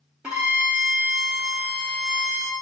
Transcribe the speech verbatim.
(no speech)